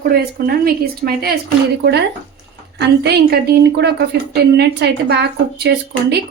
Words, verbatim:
కూడా వేసుకున్నాను, మీకు ఇష్టమైతే వేసుకుని ఇది కూడా అంతే. ఇంకా దీన్ని కూడా ఒక ఫిఫ్టీన్ మినిట్స్ అయితే బాగా కుక్ చేసుకోండి.